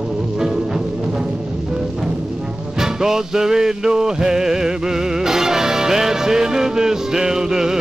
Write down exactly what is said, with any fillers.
'Cause there ain't no hammer that's in this Delta.